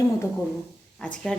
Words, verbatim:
মতো করবো আজকে আর